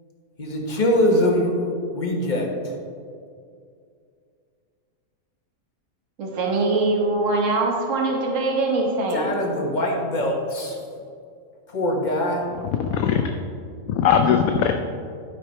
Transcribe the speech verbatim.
He's a chillism reject. Does anyone else want to debate anything? Out of the white belts. Poor guy. I'll just debate.